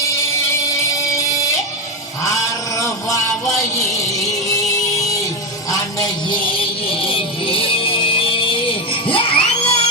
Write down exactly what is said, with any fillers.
Arvawayi anayi